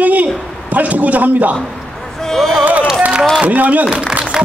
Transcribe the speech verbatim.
분명히 밝히고자 합니다. 왜냐하면